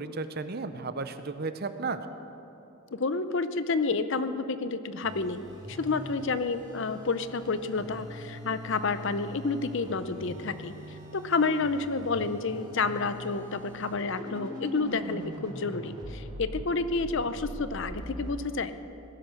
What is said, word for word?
পরিচর্যা নিয়ে ভাবার সুযোগ হয়েছে আপনার? গরুর পরিচর্যা নিয়ে তেমনভাবে কিন্তু একটু ভাবিনি। শুধুমাত্র ওই যে আমি আ পরিষ্কার পরিচ্ছন্নতা আর খাবার পানি এগুলোর দিকেই নজর দিয়ে থাকি। তো খামারিরা অনেক সময় বলেন যে চামড়া, চোখ, তারপর খাবারের আগ্রহ এগুলো দেখা নাকি খুব জরুরি। এতে করে কি এই যে অসুস্থতা আগে থেকে বোঝা যায়?